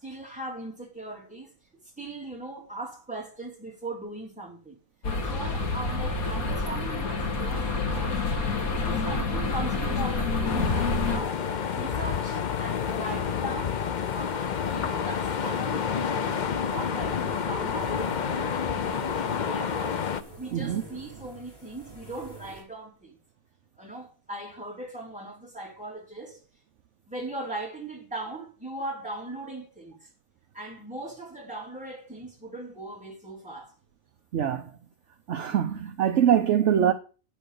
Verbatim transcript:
still have insecurities, still you know ask questions before doing something. So uh, like understanding this comes without research and we just see so many things, we don't write down things. You know, I heard it from one of the psychologists. When you're writing it down, you are downloading things, and most of the downloaded things wouldn't go away so fast. Yeah. I think I came to learn